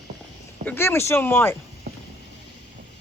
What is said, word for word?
Du gib mich schon mal.